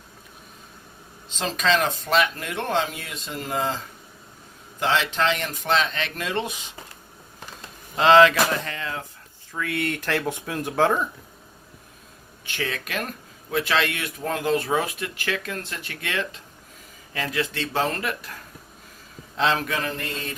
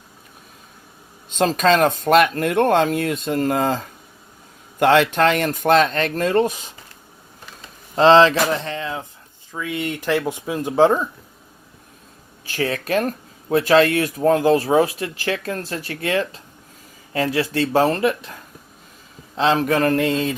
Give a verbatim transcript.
some kind of flat noodle. I'm using uh, the Italian flat egg noodles. Uh, I gotta have three tablespoons of butter, chicken, which I used one of those roasted chickens that you get and just deboned it. I'm gonna need